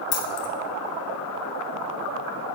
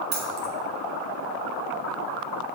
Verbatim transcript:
(no speech)